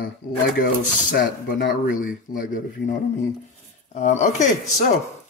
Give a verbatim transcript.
Lego set, but not really Lego, if you know what I mean. Um, okay, so